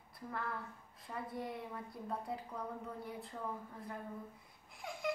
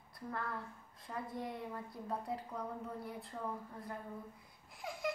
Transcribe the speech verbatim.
tma, všade máte baterku alebo niečo a zrazu